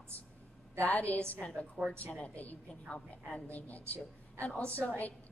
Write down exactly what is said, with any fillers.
thoughts. That is kind of a core tenet that you can help and lean into. And also, I